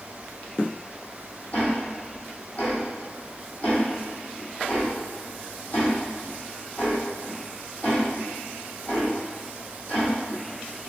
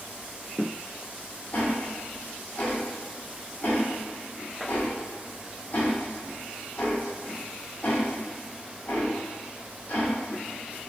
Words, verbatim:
(no speech)